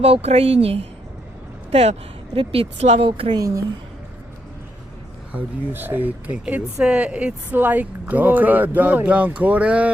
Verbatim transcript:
Слава Україні. Tell, repeat, Слава Україні. How do you say thank you? It's uh, it's like glory. glory.